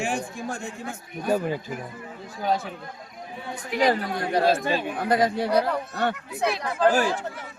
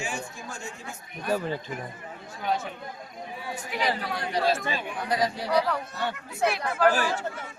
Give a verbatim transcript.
सोळाशे रुपये